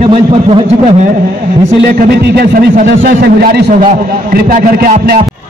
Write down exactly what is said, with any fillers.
मंच पर पहुंच चुके हैं, इसीलिए कमेटी के सभी सदस्यों से गुजारिश होगा कृपया करके आपने आप